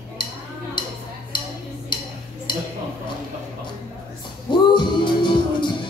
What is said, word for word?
Woo!